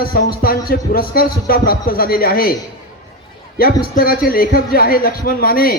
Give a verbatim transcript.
संस्थांचे पुरस्कार सुद्धा प्राप्त झालेले आहे। या पुस्तकाचे लेखक जे आहे लक्ष्मण माने